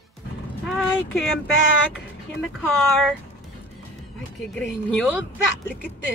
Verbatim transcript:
Hi, okay, I'm back in the car. Ay, qué greñuda. Look at this.